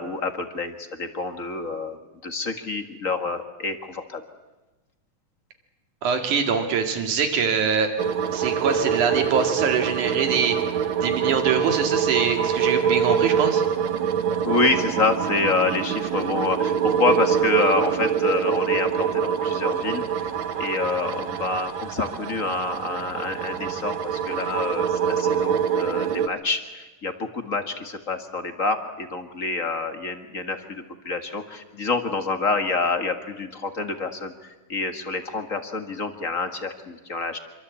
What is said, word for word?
ou Apple Play, ça dépend de, heu, de ce qui leur, heu, est confortable. OK, donc euh, tu me disais que c'est quoi? C'est l'année passée, ça a généré des, des millions d'euros, c'est ça? C'est ce que j'ai bien compris, je pense? Oui, c'est ça, c'est euh, les chiffres vont. Euh, pourquoi? Parce que euh, en fait, euh, on est implanté dans plusieurs villes et euh, bah, comme ça a connu un, un, un essor parce que là, euh, c'est la saison euh, des matchs. Il y a beaucoup de matchs qui se passent dans les bars et donc les, euh, il, y a une, il y a un afflux de population. Disons que dans un bar, il y a, il y a plus d'une trentaine de personnes et euh, sur les trente personnes, disons qu'il y en a un tiers qui, qui en a acheté.